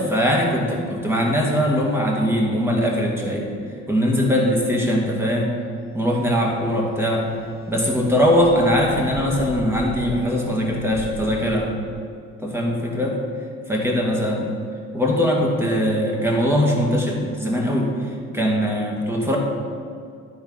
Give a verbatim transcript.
فيعني كنت كنت مع الناس بقى اللي هم عاديين، اللي هم الافريج شويه. كنا ننزل بقى البلاي ستيشن، انت فاهم، نروح نلعب كوره بتاع. بس كنت اروح انا عارف ان انا مثلا عندي حصص ما ذاكرتهاش فذاكرها، انت فاهم الفكره. فكده مثلا. وبرضه انا كنت كان الموضوع مش منتشر زمان قوي، كان كنت بتفرج